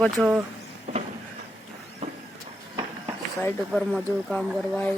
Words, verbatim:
છો સાઈડ ઉપર મજૂર કામ કરવા